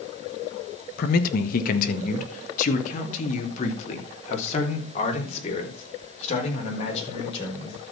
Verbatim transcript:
Permit me," he continued, "to recount to you briefly how certain ardent spirits, starting on imaginary journeys